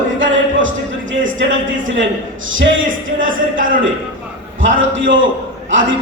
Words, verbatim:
অধিকারের প্রশ্নে তিনি যে স্ট্যাটাস দিয়েছিলেন সেই স্ট্যাটাসের কারণে ভারতীয় আধিপত্য